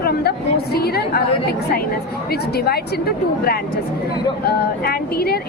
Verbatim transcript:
From the posterior aortic sinus, which divides into two branches. Uh, anterior